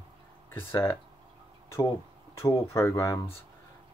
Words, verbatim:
cassette, tour tour programs,